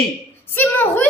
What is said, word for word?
Si mon rhume